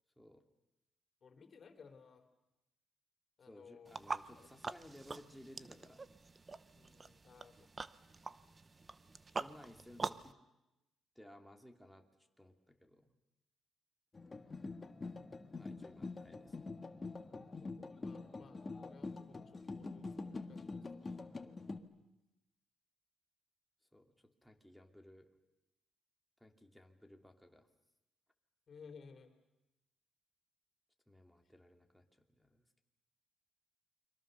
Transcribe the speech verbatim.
そう俺見てないからな。あのー、そうちょっとさすがにレバレッジ入れてたからこんなん一線とってあまずいかなってちょっと思ったけどまあ一応今早いですね。そうちょっと短期ギャンブル短期ギャンブルバカがちょっと目も当てられなくなっちゃうんであれですけど